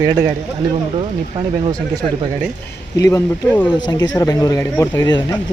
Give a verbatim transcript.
ಎರಡು ಗಾಡಿ ಅಲ್ಲಿ ಬಂದ್ಬಿಟ್ಟು ನಿಪ್ಪಾಣಿ ಬೆಂಗಳೂರು ಸಂಕೇಶ್ವರ ಡಿಪೋ ಗಾಡಿ, ಇಲ್ಲಿ ಬಂದ್ಬಿಟ್ಟು ಸಂಕೇಶ್ವರ ಬೆಂಗಳೂರು ಗಾಡಿ ಬೋರ್ಡ್ ತೆಗೆದಿದ್ದಾನೆ. ಇದು